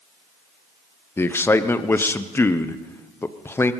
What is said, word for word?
The excitement was subdued, but